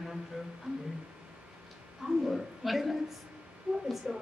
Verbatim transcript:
Onward. What is going